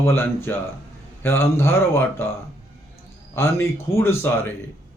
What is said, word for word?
ह्या अंधार वाटा आणि खूड सारे